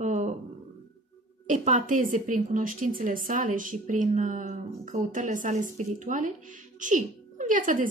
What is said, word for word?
uh, epateze prin cunoștințele sale și prin uh, căutările sale spirituale, ci în viața de